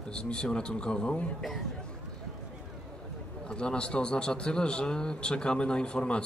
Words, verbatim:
z misją ratunkową. A dla nas to oznacza tyle, że czekamy na informacje.